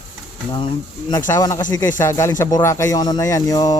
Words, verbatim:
Nang, nagsawa na kasi guys, ha, galing sa Boracay yung ano na yan, yung